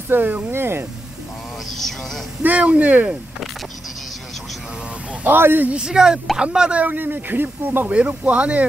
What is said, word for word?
있어요 형님. 아 이 시간에? 네 형님. 이 늦은 시간에 정신 나가고. 아 예, 이 시간 밤마다 형님이 그립고 막 외롭고 하네요.